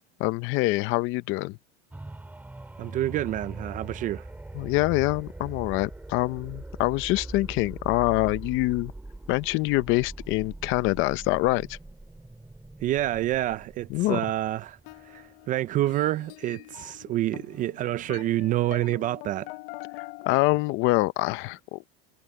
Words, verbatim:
Um, hey, how are you doing? I'm doing good, man. Uh, how about you? Yeah, yeah, I'm, I'm all right. Um, I was just thinking, uh, you mentioned you're based in Canada, is that right? Yeah, yeah. It's No. uh Vancouver. It's we I'm not sure if you know anything about that. Um, well, I,